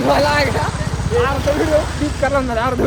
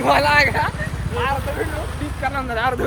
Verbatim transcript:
मला आहे का अर्धा व्हिडिओ बीप करणार अर्धा